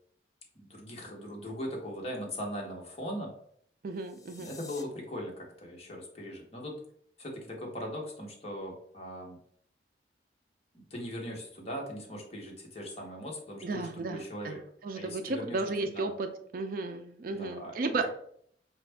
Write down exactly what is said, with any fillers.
Других дру другой такого, да, эмоционального фона, Мгм, мгм. это было бы прикольно как-то еще раз пережить. Но тут все-таки такой парадокс в том, что, а, ты не вернешься туда, ты не сможешь пережить все те же самые эмоции, потому что ты Да, уже другой да, да. человек. Ты уже А другой если ты человек, у тебя уже вернешься есть туда опыт. Мгм, мгм. да, Либо это